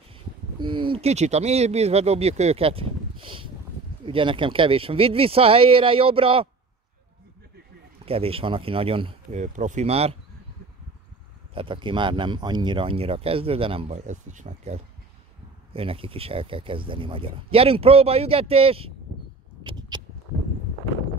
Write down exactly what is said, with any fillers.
Kicsit a mélyvízbe dobjuk őket. Ugye nekem kevés van. Vidd vissza a helyére, jobbra! Kevés van, aki nagyon profi már. Tehát aki már nem annyira-annyira kezdő, de nem baj, ezt is meg kell. Őnekik is el kell kezdeni magyarra. Gyerünk, próba, ügetés!